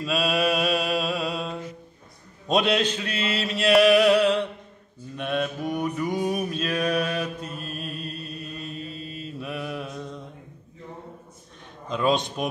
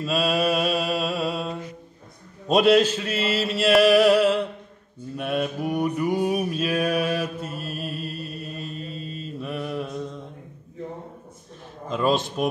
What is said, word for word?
Odešli mě, nebudu mět jiné. Rozpom